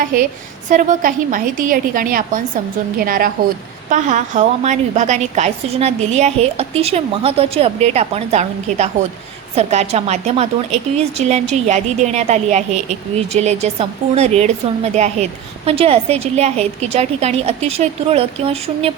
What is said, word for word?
आहे सर्व काही माहिती या ठिकाणी आपण समजून घेणार आहोत। पहा हवामान विभागाने काय सूचना दिली आहे, अतिशय महत्त्वाची अपडेट आपण जाणून घेत आहोत। सरकारच्या माध्यमातून एकवीस जिल्ह्यांची यादी देण्यात आली आहे। एकवीस जिल्हे जे संपूर्ण रेड झोनमध्ये आहेत, म्हणजे असे जिल्हे आहेत की ज्या ठिकाणी अतिशय तुरळक किंवा शून्य